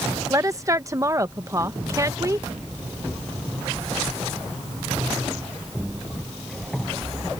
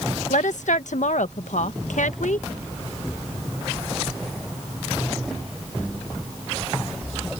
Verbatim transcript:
Let us start tomorrow, Papa, can't we?